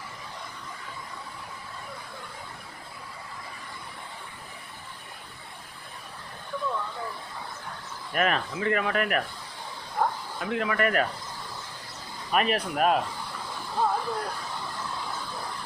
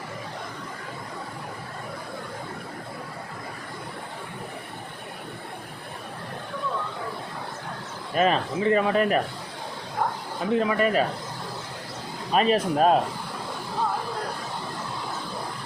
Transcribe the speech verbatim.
ఏరా అమ్మిడికి రమ్మంటైందా అమ్మిడికి రమ్మంటైందా ఆన్ చేస్తుందా